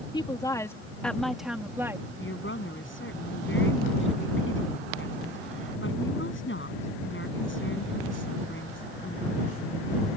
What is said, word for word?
people's eyes at my time of life. Your brother is certainly very much to be pitied, but we must not, in our concern for the sufferings of others,